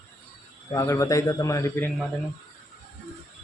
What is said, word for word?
તો આગળ બતાવી દો તમારે રિપેરિંગ માટેનું.